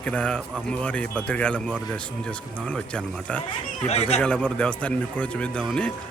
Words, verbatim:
ఇక్కడ అమ్మవారి భద్రకాళి అమ్మవారి దర్శనం చేసుకుందామని వచ్చాను అనమాట. ఈ భద్రకాళి అమ్మవారి దేవస్థానం మీకు కూడా చూపిద్దామని